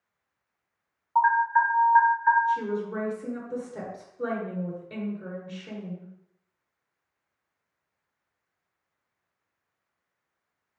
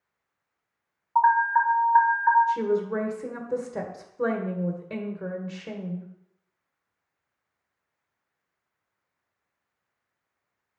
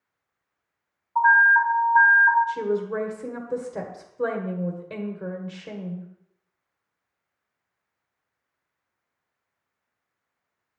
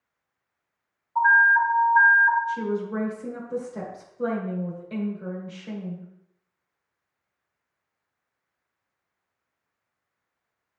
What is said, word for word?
She was racing up the steps, flaming with anger and shame.